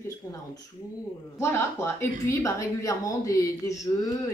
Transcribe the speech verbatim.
Qu'est-ce qu'on a en dessous euh... Voilà quoi. Et puis bah, régulièrement des, des jeux.